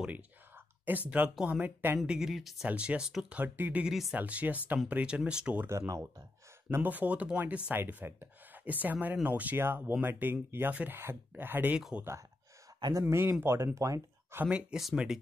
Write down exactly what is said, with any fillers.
Storage. इस drug को हमें ten degree Celsius to thirty degree Celsius temperature में स्टोर करना होता है। Number fourth point is side effect. इससे हमारे नौशिया, वोमिटिंग या फिर हेडेक होता है। And the main important point, हमें इस मेडिकेशन